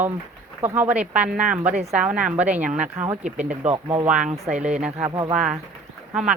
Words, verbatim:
พวกเขาไม่ได้ปั้นน้ำไม่ได้ซ้าวน้ำไม่ได้อย่างนะคะเขาเก็บเป็นดอกๆมาวางใส่เลยนะคะเพราะว่าเขามัก